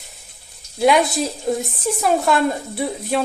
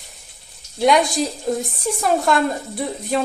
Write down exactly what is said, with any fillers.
Là, j'ai euh, six cents grammes de viande